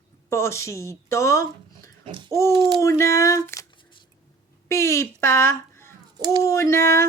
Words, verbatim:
pollito, una pipa, una